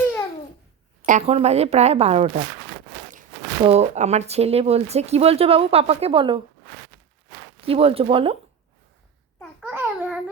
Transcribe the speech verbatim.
এখন বাজে প্রায় বারোটা। তো আমার ছেলে বলছে, কি বলছো বাবু? পাপাকে বলো, কি বলছো বলো।